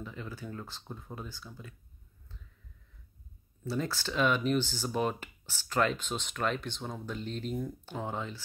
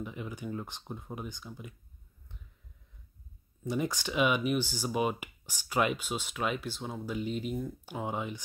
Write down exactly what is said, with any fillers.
everything looks good for this company. The next uh, news is about Stripe. So Stripe is one of the leading, or I'll